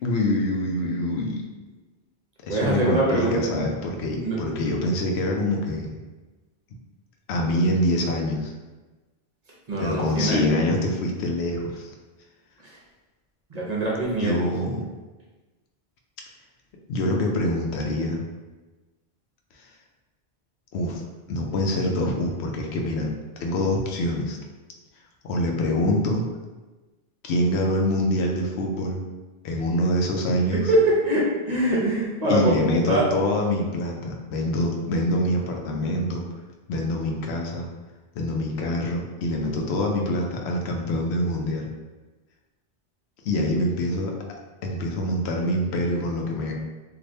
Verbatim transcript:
Uy, uy, uy, uy, uy. Eso Puedes me hacer una complica, pregunta. ¿sabes? Porque, No. porque yo pensé que era como que a mí en diez años, No, no, pero no, con cien cien años. años te fuiste lejos. Ya tendrás bisnietos. Yo, yo lo que preguntaría, uff, no pueden ser dos, uf, porque es que mira, tengo dos opciones. O le pregunto quién ganó el Mundial de Fútbol en uno de esos años Para y le meto computar. toda mi plata. Vendo, vendo mi apartamento, vendo mi casa, vendo mi carro y le meto toda mi plata al campeón del mundial. Y ahí me empiezo a, empiezo a montar mi imperio con lo que me,